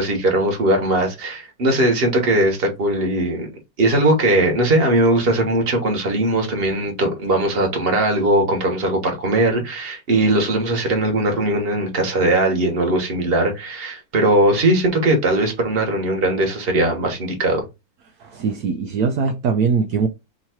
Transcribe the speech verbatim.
si queremos jugar más. No sé, siento que está cool y, y es algo que, no sé, a mí me gusta hacer mucho cuando salimos, también to- vamos a tomar algo, compramos algo para comer y lo solemos hacer en alguna reunión en casa de alguien o algo similar. Pero sí, siento que tal vez para una reunión grande eso sería más indicado. Sí, sí, y si ya sabes también que